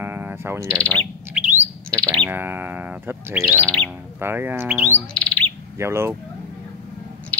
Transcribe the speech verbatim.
À, sâu như vậy thôi. Các bạn à, thích thì à, tới à, giao lưu